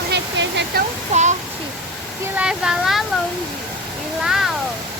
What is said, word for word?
O requeijo é tão forte que leva lá longe. E lá, ó,